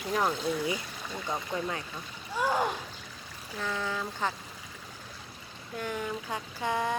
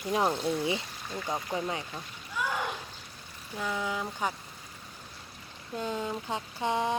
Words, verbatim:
พี่น้องเอ๋ยมันก็กล้วยไม้เขางามคักงามคักค่ะ